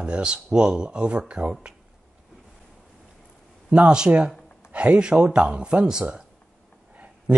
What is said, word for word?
this wool overcoat. 那些黑手党分子